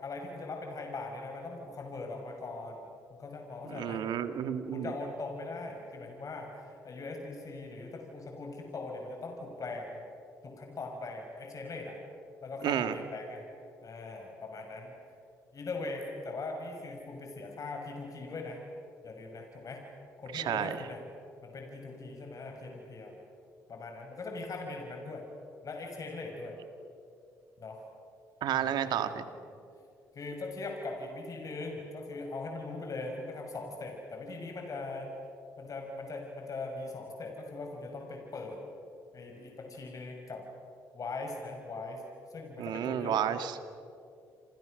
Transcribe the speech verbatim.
อะไรที่มันจะรับเป็นไทยบาทเนี่ยมันต้องคอนเวิร์ตออกมาก่อนก็จะมองจะคุณจะโอนตรงไม่ได้คือหมายถึงว่า ยู เอส ดี ซี หรือสกุลคริปโตเนี่ยมันจะต้องถูกแปลงถูกขั้นตอนแปลง exchange rate อ่ะแล้วก็ค่าแปลงอ่าประมาณนั้น either way แต่ว่านี่คือคุณไปเสียค่า พี ทู พี ด้วยนะอย่าลืมนะถูกไหมคนที่มันเป็น พี ทู พี ใช่ไหม พี ทู พี ประมาณนั้นก็จะมีค่าธรรมเนียมนั้นด้วยและ exchange rate ด้วยเนาะอ่าแล้วไงต่อคือก็เทียบกับอีกวิธีนึงก็คือเอาให้มันรู้ไปเลยคุณก็ทำสองสเต็ปแต่วิธีนี้มันจะมันจะมันจะมันจะมีสองสเต็ปก็คือว่าคุณจะต้องไปเปิดในอีกบัญชีนึงกับ Wise นะ Wise ซึ่งมันเป็น Wise